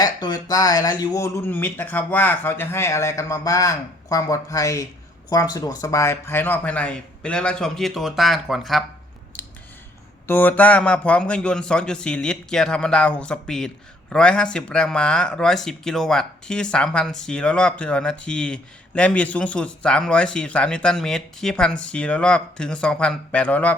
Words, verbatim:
และ Toyota และ Revo รุ่นมิดนะครับว่าเขาจะให้อะไรกันมาบ้างความปลอดภัยความสะดวกสบายภายนอกภายในไปเริ่มรับชมที่ Toyota ก่อนครับ Toyota มาพร้อมเครื่องยนต์ สองจุดสี่ ลิตรเกียร์ธรรมดาหกสปีดหนึ่งร้อยห้าสิบแรงม้าหนึ่งร้อยสิบกิโลวัตต์ที่ สามพันสี่ร้อย รอบต่อนาทีแรงบิดสูงสุดสามร้อยสี่สิบสามนิวตันเมตรที่ หนึ่งพันสี่ร้อย รอบถึง สองพันแปดร้อย รอบ